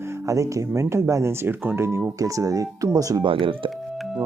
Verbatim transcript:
ಅದಕ್ಕೆ mental balance ಇಟ್ಕೊಂಡ್ರೆ ನೀವು ಕೆಲಸದಲ್ಲಿ ತುಂಬ ಸುಲಭ ಆಗಿರುತ್ತೆ.